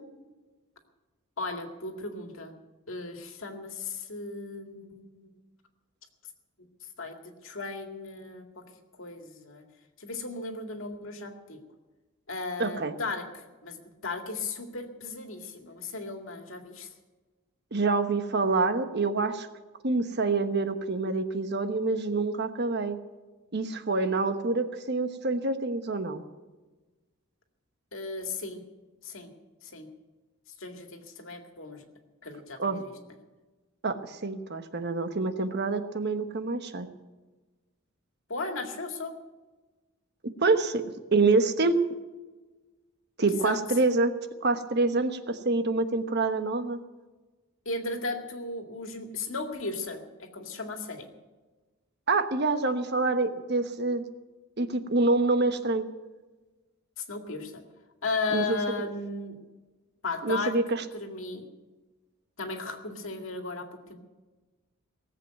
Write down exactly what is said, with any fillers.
Olha, boa pergunta. Uh, chama-se vai The Train, uh, qualquer coisa. Deixa eu ver se eu me lembro do nome, mas já te digo. Ok. Uh, Dark, mas Dark é super pesadíssima, uma série alemã, já viste? Já ouvi falar, eu acho que comecei a ver o primeiro episódio, mas nunca acabei. Isso foi na altura que saiu Stranger Things, ou não? Uh, sim, sim, sim. Stranger Things também é muito bom, mas acredito que já tenhas Oh, visto, né? ah, sim, estou à espera da última temporada que também nunca mais sai. Bom, acho eu sou. Pois, imenso tempo. Tipo, quase Exato. três anos, quase três anos para sair uma temporada nova. Entretanto, os Snowpiercer, é como se chama a série. Ah, já, já ouvi falar desse. E tipo, o nome não me é estranho. Snowpiercer. Mas não sabia, Ahm, pá, não sabia que Dark, as. para mim, também recomecei a ver agora há pouco tempo.